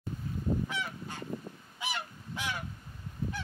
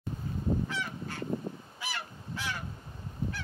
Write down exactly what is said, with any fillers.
(no speech)